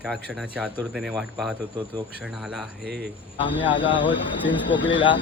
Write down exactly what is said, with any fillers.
त्या क्षणाची आतुरतेने वाट पाहत होतो, तो क्षण आला आहे. आम्ही आलो आहोत चिंचपोकळीला